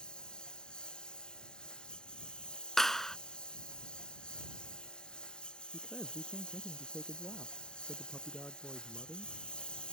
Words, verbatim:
Because we can't get him to take a job, said the puppy dog boy's mother.